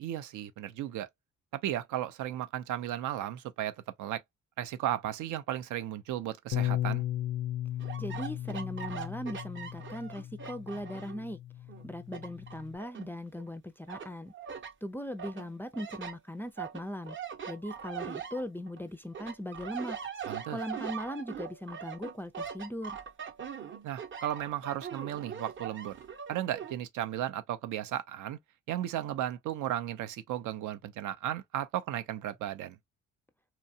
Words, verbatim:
Iya sih, bener juga. Tapi ya, kalau sering makan camilan malam supaya tetap melek, resiko apa sih yang paling sering muncul buat kesehatan? Jadi, sering ngemil malam bisa meningkatkan resiko gula darah naik, berat badan bertambah, dan gangguan pencernaan. Tubuh lebih lambat mencerna makanan saat malam, jadi kalori itu lebih mudah disimpan sebagai lemak. Pola Pantes. makan malam juga bisa mengganggu kualitas tidur. Nah, kalau memang harus ngemil nih waktu lembur, ada nggak jenis camilan atau kebiasaan yang bisa ngebantu ngurangin resiko gangguan pencernaan atau kenaikan berat badan?